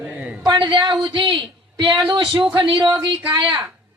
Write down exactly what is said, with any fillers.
પણ જ્યાં સુધી પેલું સુખ નિરોગી કાયા